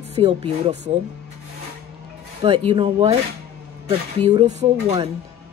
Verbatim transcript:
feel beautiful. But you know what? The beautiful one